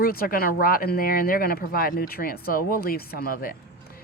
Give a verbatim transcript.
roots are going to rot in there and they're going to provide nutrients, so we'll leave some of it.